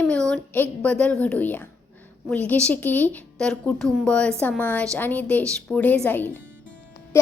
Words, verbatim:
मिळून एक बदल घडवूया. मुलगी शिकली तर कुटुंब, समाज आणि देश पुढे जाईल.